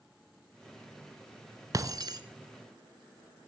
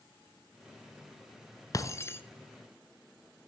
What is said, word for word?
(no speech)